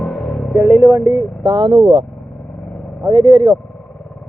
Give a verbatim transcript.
ചെള്ളിയിൽ വണ്ടി താന്നു പോവാ. അത് കയറ്റി വരികയോ?